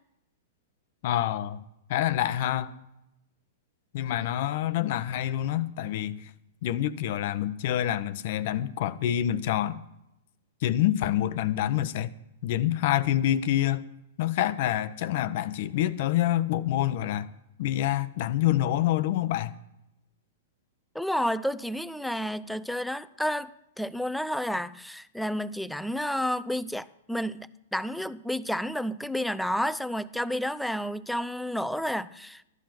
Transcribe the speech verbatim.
Ờ, khá là lạ ha, nhưng mà nó rất là hay luôn á, tại vì giống như kiểu là mình chơi là mình sẽ đánh quả bi, mình chọn dính phải một lần đánh mình sẽ dính hai viên bi kia. Nó khác là chắc là bạn chỉ biết tới ờ, bộ môn gọi là bia đánh vô nổ thôi đúng không bạn? Đúng rồi, tôi chỉ biết là trò chơi đó, ờ, thể môn đó thôi à. Là mình chỉ đánh ờ, bi chả, mình đánh cái bi chảnh vào một cái bi nào đó, xong rồi cho bi đó vào trong nổ thôi à.